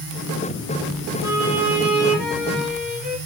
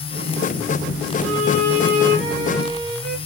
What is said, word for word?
(no speech)